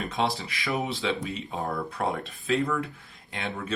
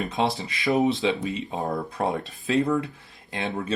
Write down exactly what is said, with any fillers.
constant shows that we are product favored, and we're given